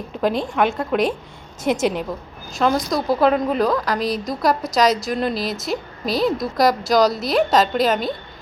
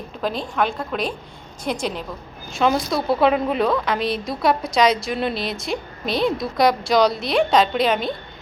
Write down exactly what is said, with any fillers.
একটুখানি হালকা করে ছেঁচে নেব। সমস্ত উপকরণগুলো আমি দু কাপ চায়ের জন্য নিয়েছি। আমি দু কাপ জল দিয়ে তারপরে আমি